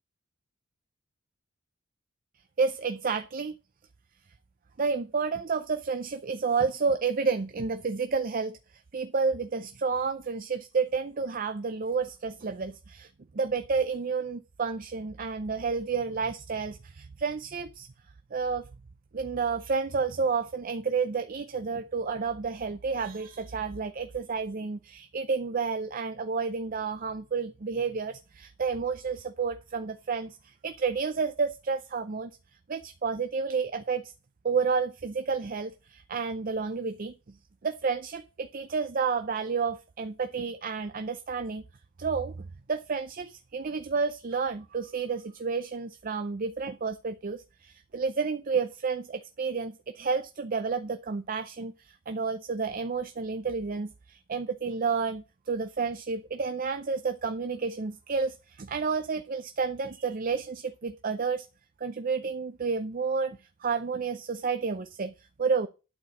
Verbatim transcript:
Yes, exactly. The importance of the friendship is also evident in the physical health. People with a strong friendships they tend to have the lower stress levels, the better immune function, and the healthier lifestyles. Friendships, uh, in the friends also often encourage the each other to adopt the healthy habits such as like exercising, eating well, and avoiding the harmful behaviors. The emotional support from the friends it reduces the stress hormones, which positively affects overall physical health and the longevity. The friendship it teaches the value of empathy and understanding. Through the friendships, individuals learn to see the situations from different perspectives. Listening to a friend's experience, it helps to develop the compassion and also the emotional intelligence. Empathy learned through the friendship, it enhances the communication skills and also it will strengthen the relationship with others, contributing to a more harmonious society, I would say. Moreover,